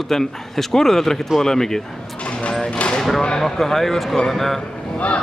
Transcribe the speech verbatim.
En þeir skoruðu heldur ekkert voðalega mikið. Nei, leikur var nú nokkuð hægur sko, þannig að